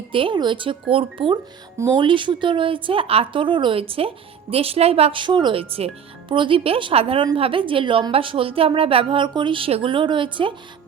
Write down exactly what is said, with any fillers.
তে রয়েছে কর্পূর, মৌলি সুতো রয়েছে, আতরও রয়েছে, দেশলাই বাক্সও রয়েছে। প্রদীপে সাধারণভাবে যে লম্বা সলতে আমরা ব্যবহার করি সেগুলো রয়েছে,